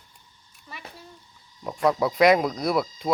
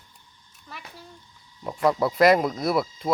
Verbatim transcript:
มัดนึงบักฟักบักแฟงบักอื้อบักทั่ว